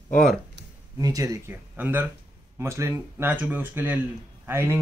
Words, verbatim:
और नीचे देखिए अंदर मसलिन ना चुभे उसके लिए लाइनिंग